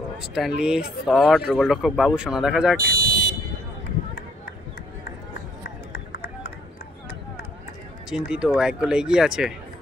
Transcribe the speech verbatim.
Stanley shot, গোলরক্ষক বাবু সোনা, দেখা যাক। চিন্তিত এক গোলে এগিয়ে আছে।